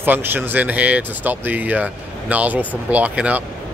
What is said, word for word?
functions in here to stop the uh, nozzle from blocking up.